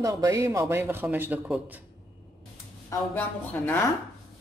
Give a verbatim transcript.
ארבעים עד ארבעים וחמש דקות. העוגה מוכנה.